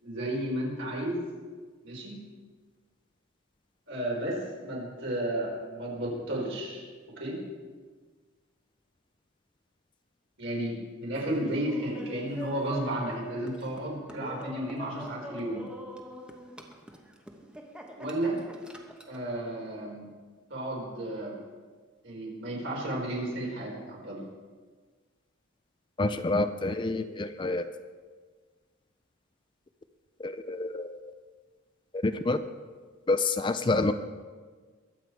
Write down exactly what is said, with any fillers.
زي ما انت عايز. ماشي. آه بس ما ت... ما تبطلش. اوكي. يعني من الاخر زي ك- كأن هو غصب عنك، انت لازم تقعد تلعب فيديو جيم عشر ساعات في اليوم. ولا آه تقعد آه يعني ما ينفعش تلعب فيديو جيمز تاني في حياتك. يلا. مش ألعاب تاني في حياتي. رخمة، بس حاسس لا لا